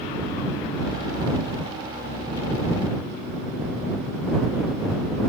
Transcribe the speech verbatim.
(no speech)